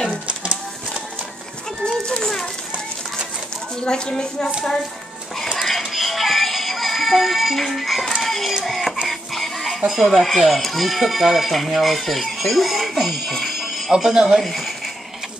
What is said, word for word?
You like your Mickey Mouse card? Thank you. That's where that uh, new cook got it from. He always says, "Say something." Open that lid.